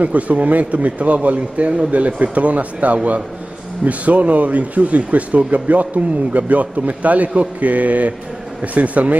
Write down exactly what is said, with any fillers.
In questo momento mi trovo all'interno delle Petronas Tower. Mi sono rinchiuso in questo gabbiotto, un gabbiotto metallico che essenzialmente